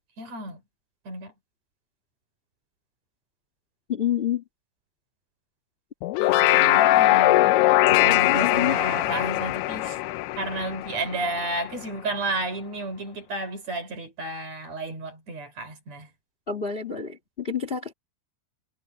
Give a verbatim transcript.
Iya kan kan Kak? Mhm mhm. Biasanya apa ya, biasanya ah, satu piece karena Lucky ada kesibukan lain nih, mungkin kita bisa cerita lain waktu ya, Kak Asna. Oh, boleh boleh. Mungkin kita ket